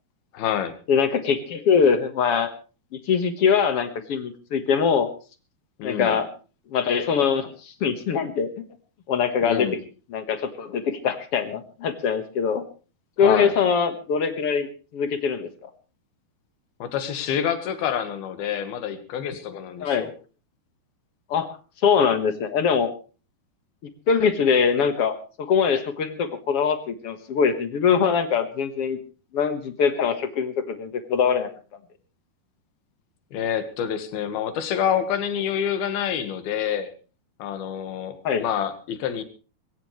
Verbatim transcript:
はい。で、なんか結局、まあ、一時期はなんか筋肉ついても、なんうん。か、またそのうちなんてお腹が出てうん。き、なんかちょっと出てきたみたいな、なっちゃうんですけど、京平さんはい。はどれくらい続けてるんですか？私しがつからなので、まだいっかげつとかなんですよ。はい。あ、そうなんですね。え、でも、いっかげつでなんか、そこまで食事とかこだわっていくのすごいですね。自分はなんか全然、なん実やってたのは食事とか全然こだわれなかったんで。えーっとですね、まあ私がお金に余裕がないので、あのはい。まあいかに